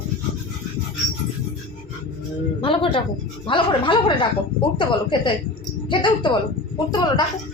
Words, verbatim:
ভালো করে ডাকো, ভালো করে ভালো করে ডাকো, উঠতে বলো, খেতে খেতে উঠতে বলো, উঠতে বলো, ডাকো।